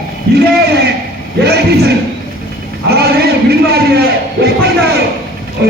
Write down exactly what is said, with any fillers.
இதே எலக்ட்ரிஷியன் அதாவது மின்வாரிய ஒப்பந்த